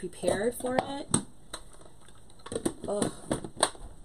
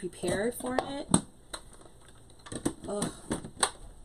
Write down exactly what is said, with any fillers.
prepared for it. Oh,